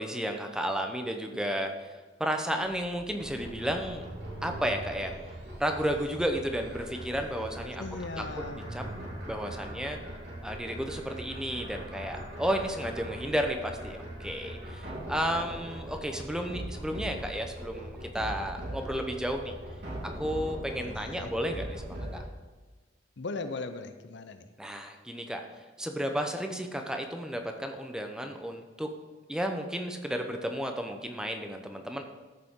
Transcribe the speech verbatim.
Kondisi yang Kakak alami dan juga perasaan yang mungkin bisa dibilang, apa ya, Kak, ya, ragu-ragu juga gitu dan berpikiran bahwasannya aku tuh Iya. takut dicap bahwasannya, eee, diriku tuh seperti ini dan kayak, "Oh ini sengaja menghindar nih pasti." Oke, mmm, oke sebelum nih sebelumnya ya, Kak, ya, sebelum kita ngobrol lebih jauh nih, aku pengen tanya boleh nggak nih sama Kakak? Boleh boleh boleh, gimana nih? Nah, gini Kak, seberapa sering sih Kakak itu mendapatkan undangan untuk, ya mungkin sekedar bertemu atau mungkin main dengan teman-teman?